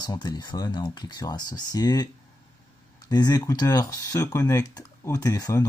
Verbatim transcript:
son téléphone, hein, on clique sur associer. Les écouteurs se connectent au téléphone.